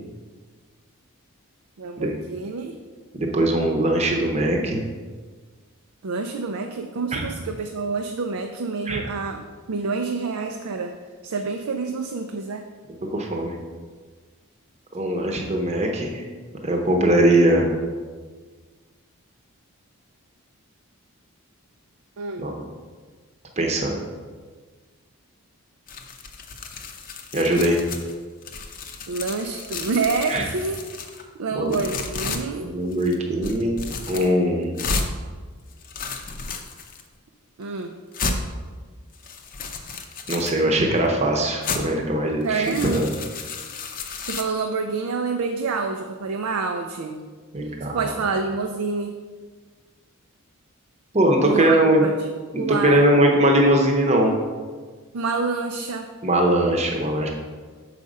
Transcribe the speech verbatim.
Lamborghini. Depois um lanche do Mac. Lanche do Mac? Como se fosse que eu pensei no lanche do Mac meio a milhões de reais, cara. Você é bem feliz no simples, né? Eu tô com fome. Um lanche do Mac, eu compraria. Hum. Não, tô pensando. Me ajuda aí. Lanche do Mac, Lamborghini. Lamborghini, um. Hum. Não sei, eu achei que era fácil. Tô vendo que é mais difícil. Você falou Lamborghini, eu lembrei de Audi. Eu compraria uma Audi. Você pode falar limousine. Pô, não tô querendo, não tô uma... querendo muito uma limousine, não. Uma lancha. Uma lancha, uma lancha.